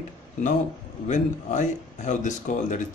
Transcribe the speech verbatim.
Now when I have this call, that is